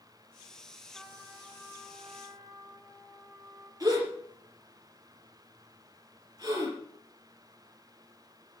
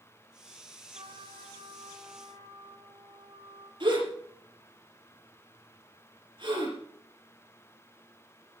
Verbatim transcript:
(no speech)